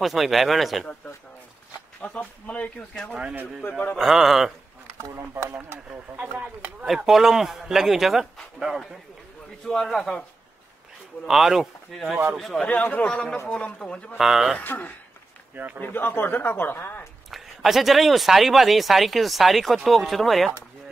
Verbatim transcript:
उसमें भाई बहन छन् हाँ हाँ पोलम लगी हुन्छ का आरु हाँ अच्छा जरा यूँ सारी बात है सारी की सारी को तो तुम्हारे यहाँ